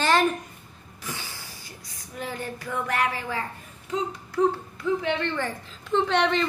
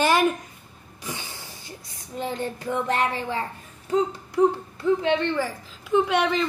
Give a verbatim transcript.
And exploded poop everywhere. Poop, poop, poop everywhere. Poop everywhere.